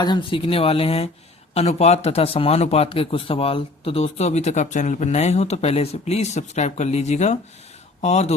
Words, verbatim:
आज हम सीखने वाले हैं अनुपात तथा समानुपात के कुछ सवाल। तो दोस्तों अभी तक आप चैनल पर नए हो तो पहले से प्लीज सब्सक्राइब कर लीजिएगा और